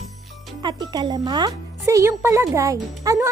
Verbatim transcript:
Ate Kalama, sa iyong palagay, ano